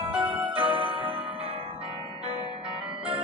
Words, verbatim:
(no speech)